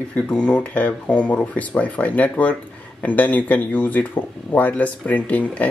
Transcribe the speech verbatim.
if you do not have home or office Wi-Fi network, and then you can use it for wireless printing and